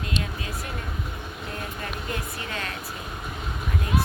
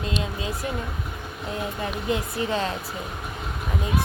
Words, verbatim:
અહીંયા બેસીને અહીંયા ગાડી બેસી રહ્યા છે અને